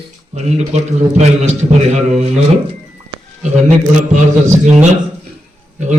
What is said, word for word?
పన్నెండు కోట్ల రూపాయల నష్టపరిహారం ఉన్నారు. అవన్నీ కూడా పారదర్శకంగా